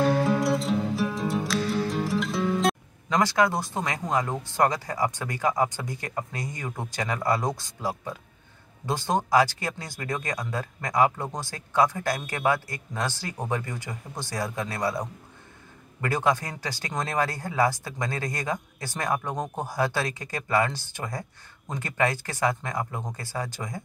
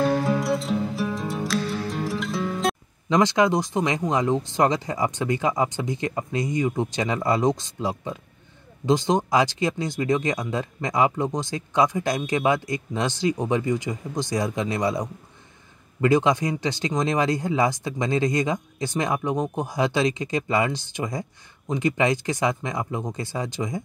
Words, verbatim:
नमस्कार दोस्तों, मैं हूं आलोक। स्वागत है आप सभी का आप सभी के अपने ही यूट्यूब चैनल आलोक्स ब्लॉग पर। दोस्तों, आज की अपनी इस वीडियो के अंदर मैं आप लोगों से काफ़ी टाइम के बाद एक नर्सरी ओवरव्यू जो है वो शेयर करने वाला हूं। वीडियो काफ़ी इंटरेस्टिंग होने वाली है, लास्ट तक बने रहिएगा। इसमें आप लोगों को हर तरीके के प्लांट्स जो है उनकी प्राइस के साथ मैं आप लोगों के साथ जो है